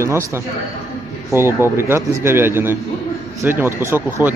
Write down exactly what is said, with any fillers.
девяносто. Полубалбригат из говядины. В среднем вот кусок уходит